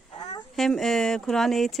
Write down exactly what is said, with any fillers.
Hem e, Kur'an eğitimi